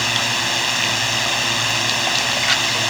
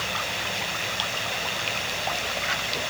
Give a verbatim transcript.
(no speech)